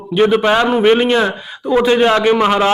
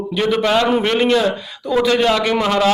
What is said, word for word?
ਜੇ ਦੁਪਹਿਰ ਨੂੰ ਵਿਹਲੀਆਂ ਤੇ ਉੱਥੇ ਜਾ ਕੇ ਮਹਾਰਾਜ